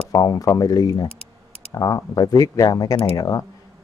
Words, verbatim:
form family nè, đó phải viết ra mấy cái này nữa.